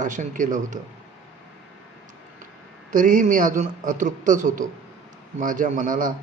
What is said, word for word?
भाषण केलं होतं. तरीही मी अजून अतृप्तच होतो. माझ्या मनाला